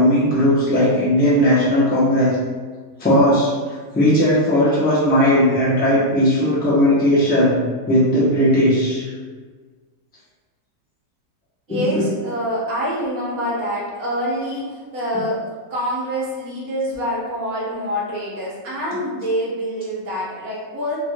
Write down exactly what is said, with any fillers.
economic groups like Indian National Congress. First, Richard Fulch was mild and tried peaceful communication with the British. Yes, uh, I remember that early uh, Congress leaders were called moderators, and they believed that like work